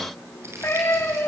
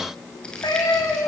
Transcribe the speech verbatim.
(no speech)